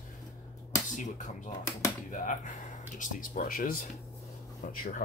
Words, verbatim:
Let's see what comes off when we do that. Just these brushes. Not sure how